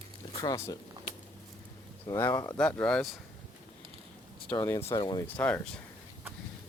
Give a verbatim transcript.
across it. So now that dries, start on the inside of one of these tires.